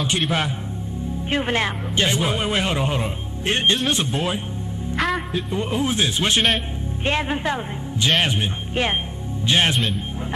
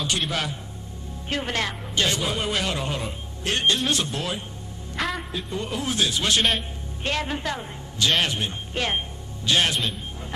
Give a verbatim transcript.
Kitty Pie? Juvenile. Yes, hey, wait, wait, wait, hold on, hold on. Isn't this a boy? Huh? It, who's this? What's your name? Jasmine Sullivan. Jasmine? Yes. Jasmine.